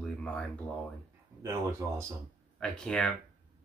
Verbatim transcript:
mind blowing. That looks awesome. I can't